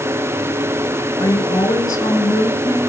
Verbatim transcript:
Are you always home late now?